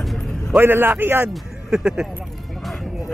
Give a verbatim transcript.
Hoy, lalaki yan.